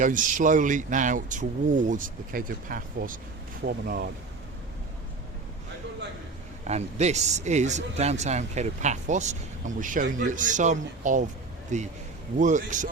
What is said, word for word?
Going slowly now towards the Kato Paphos promenade. And this is downtown Kato Paphos, and we're showing you some of the works